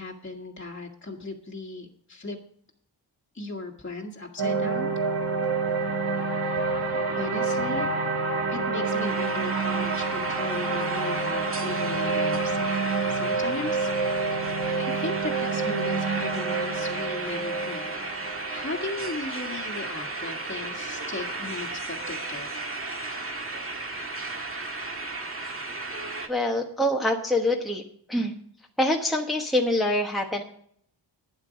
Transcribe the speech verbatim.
happened that completely flipped your plans upside down? Honestly, it makes me wonder how much control we really have over our lives. Sometimes, I think the best moments are the ones we never plan. How do you usually react when things take an unexpected turn? Well, oh, absolutely. I had something similar happen